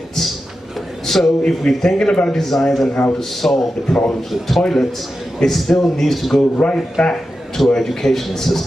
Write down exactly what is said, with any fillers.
So if we're thinking about designs and how to solve the problems with toilets, it still needs to go right back to our education system.